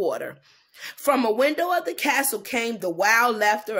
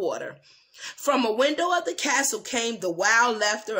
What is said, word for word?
water. From a window of the castle came the wild laughter